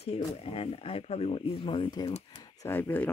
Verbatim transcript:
two, and I probably won't use more than two, so I really don't